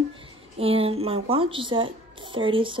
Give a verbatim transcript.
and my watch is at thirty-seven.